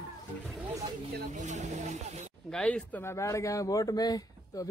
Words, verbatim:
guys तो मैं बैठ गया बोट में, तो अभी